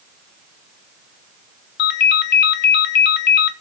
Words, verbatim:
(no speech)